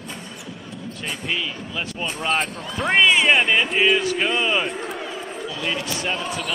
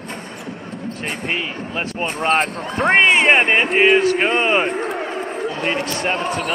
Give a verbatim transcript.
J P lets one ride from three, and it is good. Leading seven to nine.